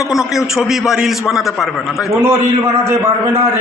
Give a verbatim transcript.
কোনো কেউ ছবি বা রিলস বানাতে পারবে না, তাই কোনো রিল বানাতে পারবে না।